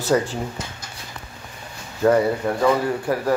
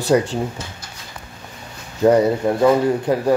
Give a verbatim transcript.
Certinho, pá. Já era, cara. Dá um, quero dar